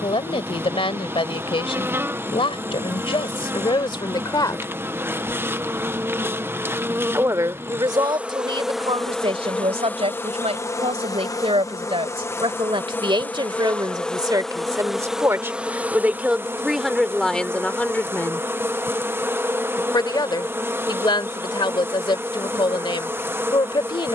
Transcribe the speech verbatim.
solemnity demanded by the occasion, laughter and jests arose from the crowd. However, he resolved to lead the conversation to a subject which might possibly clear up his doubts. Recollect the ancient Romans of the circus and the Scorch, where they killed three hundred lions and a hundred men. For the other, he glanced at the tablets as if to recall the name. For Peppino